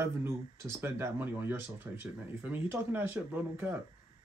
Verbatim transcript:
revenue to spend that money on yourself type shit, man. You feel me? He talking that shit, bro. No cap.